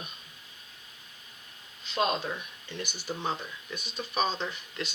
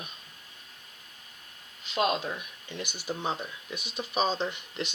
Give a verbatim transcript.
father, and this is the mother. This is the father, this